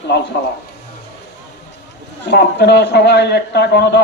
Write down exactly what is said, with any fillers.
লাল সালাম। আপনারা সবাই একটা গণদল